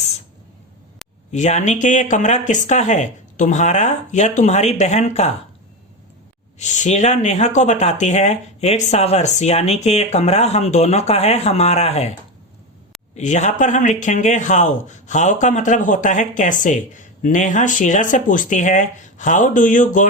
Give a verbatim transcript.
यानी कि ये कमरा किसका है, तुम्हारा या तुम्हारी बहन का। शीला नेहा को बताती है इट्स आवर्स, यानी कि ये कमरा हम दोनों का है, हमारा है। यहाँ पर हम लिखेंगे हाउ। हाउ का मतलब होता है कैसे। नेहा शीला से पूछती है हाउ डू यू गो